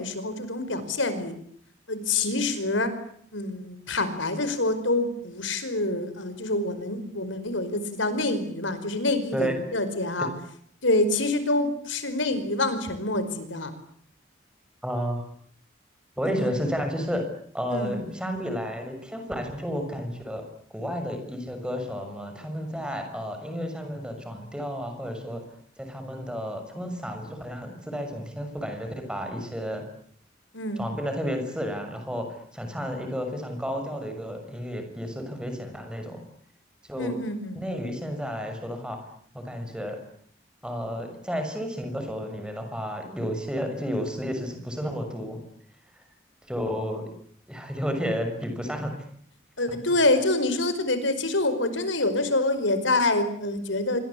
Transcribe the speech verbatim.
时候这种表现力，呃，其实，嗯，坦白的说，都不是，呃，就是我们我们有一个词叫内娱嘛，就是内地的娱乐界啊，对，其实都是内娱望尘莫及的。啊。我也觉得是这样，就是呃，嗯相比来天赋来说，就我感觉国外的一些歌手们，他们在呃音乐上面的转调啊，或者说在他们的他们嗓子就好像自带一种天赋，感觉可以把一些转变的特别自然，然后想唱一个非常高调的一个音乐也是特别简单那种。嗯就嗯嗯内娱现在来说的话，我感觉呃在新型歌手里面的话，有些就有实力其实不是那么多。就有点比不上。呃，对，就你说的特别对。其实我我真的有的时候也在呃觉得